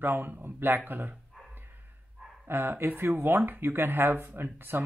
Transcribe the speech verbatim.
brown black color. Uh, if you want, you can have some